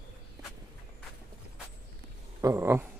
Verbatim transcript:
Uh-oh.